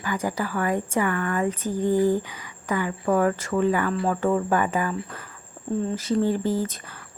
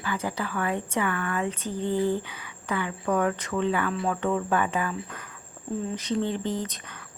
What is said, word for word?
ভাজাটা হয় চাল, চিড়ে, তারপর ছোলা, মটর, বাদাম, শিমের বীজ